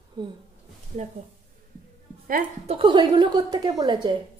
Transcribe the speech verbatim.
হুম লেখো। হ্যাঁ তোকে ওইগুলো করতে কে বলেছে?